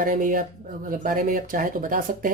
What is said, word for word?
बारे में आप बारे में आप चाहे तो बता सकते हैं।